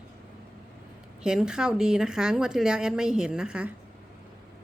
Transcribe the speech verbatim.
เห็นเข้าดีนะคะงวดที่แล้วแอดไม่เห็นนะคะ